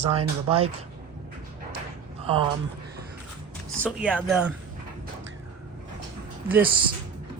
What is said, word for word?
design of the bike. Um, so yeah, the this